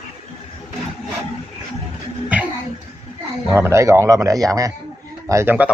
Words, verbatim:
Rồi mình để gọn lên, mình để vào ha. Đây trong cái